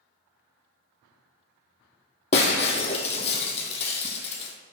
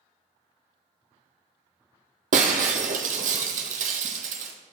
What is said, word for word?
(no speech)